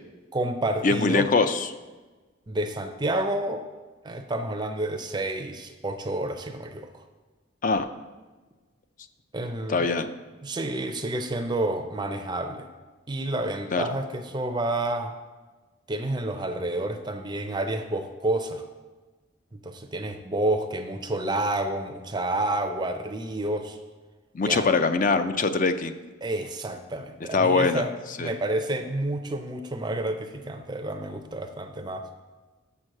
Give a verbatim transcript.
Y es muy Compartido lejos. de Santiago, eh, estamos hablando de seis ocho horas, si no me equivoco. Ah, está El- bien. sí, sigue siendo manejable. Y la Claro. ventaja es que eso va, tienes en los alrededores también áreas boscosas. Entonces tienes bosque, mucho lago, mucha agua, ríos, que Mucho para a- caminar, mucho trekking. exactamente. A Está mí bueno, esa sí. me parece mucho, mucho más gratificante, ¿verdad? Me gusta bastante más.